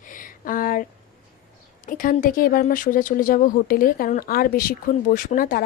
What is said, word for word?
আর এখান থেকে এবার আমরা সোজা চলে যাব হোটেলে, কারণ আর বেশিক্ষণ বসবো না। তারা